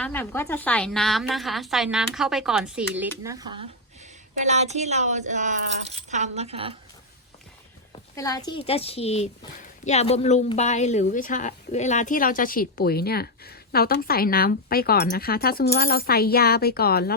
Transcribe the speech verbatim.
แหม่มก็จะใส่น้ำนะคะใส่น้ำเข้าไปก่อนสี่ลิตรนะคะเวลาที่เราจะทำนะคะเวลาที่จะฉีดยาบำรุงใบหรือวิชาเวลาที่เราจะฉีดปุ๋ยเนี่ยเราต้องใส่น้ำไปก่อนนะคะถ้าสมมติว่าเราใส่ยาไปก่อนแล้ว